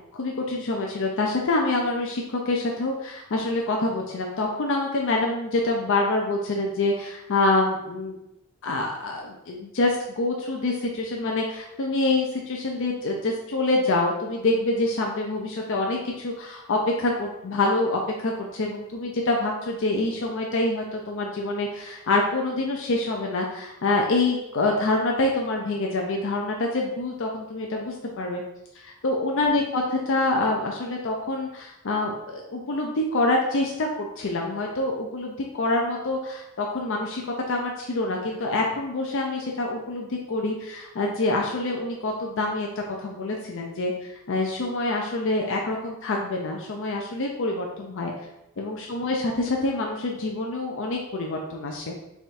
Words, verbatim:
খুবই কঠিন সময় ছিল। তার সাথে আমি আমার ওই শিক্ষকের সাথেও আসলে কথা বলছিলাম। তখন আমাকে ম্যাডাম যেটা বারবার বলছিলেন যে, আ উম আ just go through this situation মানে তুমি এই সিচুয়েশন দিয়ে জা জাস্ট চলে যাও। তুমি দেখবে যে সামনে ভবিষ্যতে অনেক কিছু অপেক্ষা কর ভালো অপেক্ষা করছে এবং তুমি যেটা ভাবছো যে এই সময়টাই হয়তো তোমার জীবনে আর কোনদিনও শেষ হবে না। আ এই ক ধারণাটাই তোমার ভেঙে যাবে। এই ধারণাটা যে ভুল তখন তুমি এটা বুঝতে পারবে। তো উনার এই কথাটা আ আসলে তখন আ উপলব্ধি করার চেষ্টা করছিলাম। হয়তো উপলব্ধি করার মতো তখন মানসিকতাটা আমার ছিল না। কিন্তু এখন বসে আমি সেটা উপলব্ধি করি আ যে আসলে উনি কত দামি একটা কথা বলেছিলেন যে, অ্যা সময় আসলে একরকম থাকবে না। সময় আসলেই পরিবর্তন হয় এবং সময়ের সাথে, সাথে মানুষের জীবনেও অনেক পরিবর্তন আসে।